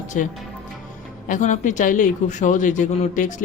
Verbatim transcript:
এখন আপনি চাইলেই খুব সহজেই যে কোনো টেক্সট